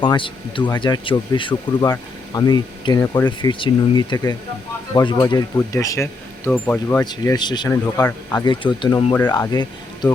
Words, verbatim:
পাঁচ দু হাজার চব্বিশ শুক্রবার আমি ট্রেনে করে ফিরছি নুঙ্গি থেকে বজবজের উদ্দেশ্যে। তো বজবজ রেল স্টেশনে ঢোকার আগে চোদ্দো নম্বরের আগে তো